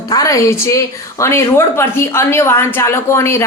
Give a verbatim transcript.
જતા રહે છે અને રોડ પરથી અન્ય વાહન ચાલકો અને